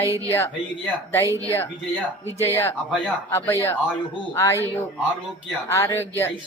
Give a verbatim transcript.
ధైర్య ధైర్య విజయ విజయ అభయ అభయ ఆయు ఆయు ఆరోగ్య ఆరోగ్య